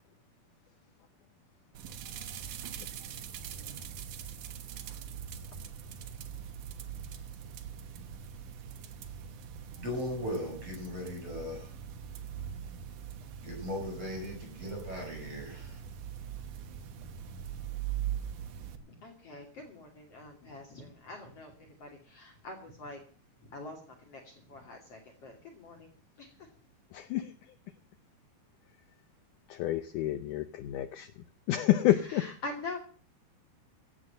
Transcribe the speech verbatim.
Doing well, getting ready to get motivated to get up out of here. Okay, good morning, um, Pastor. I don't know if anybody, I was like, I lost my connection for a hot second, but good morning. Tracy and your connection. I know.